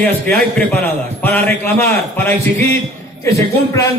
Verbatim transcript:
que hay preparadas para reclamar, para exigir que se cumplan